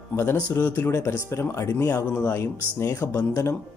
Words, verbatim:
വദനസുരതത്തിലൂടെ പരസ്പരം അടിമയാകുന്നതായും സ്നേഹബന്ധനം